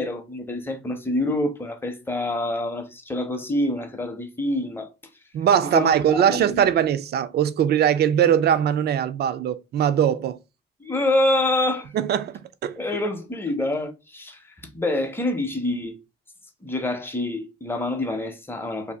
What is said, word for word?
ad esempio uno studio di gruppo, una festa, una festicciola così, una serata di film. Basta, Michael, lascia stare Vanessa, o scoprirai che il vero dramma non è al ballo, ma dopo. Ah, è una sfida, eh. Beh, che ne dici di giocarci la mano di Vanessa a una partita?